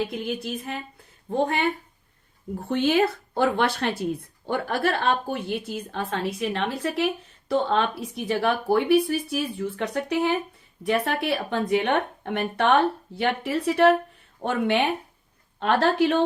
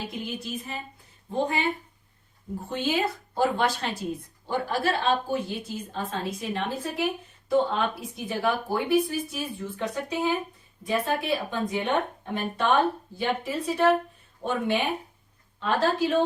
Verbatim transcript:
के लिए चीज है वो है घुइर और वशखें चीज। और अगर आपको ये चीज आसानी से ना मिल सके तो आप इसकी जगह कोई भी स्विस चीज यूज कर सकते हैं, जैसा कि अपनजेलर, एमेंटाल या टिलसिटर। और मैं आधा किलो